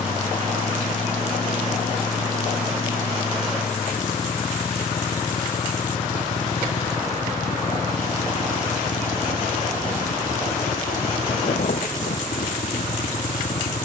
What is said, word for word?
(no speech)